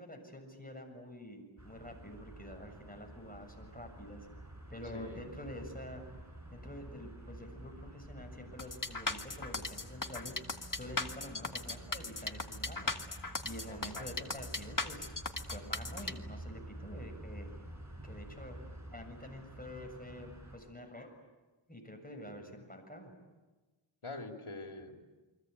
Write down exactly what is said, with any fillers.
La acción sí era muy, muy rápido porque al final las jugadas son rápidas, pero sí. dentro de esa, dentro del, pues, del fútbol profesional siempre los futbolistas o los defensas centrales suelen ir para más atrás para evitar esos manos, y el momento de tocar así pues fue mano y no se le quitó, que, que de hecho para mí también fue, fue pues un error y creo que debió haberse marcado. Claro, y que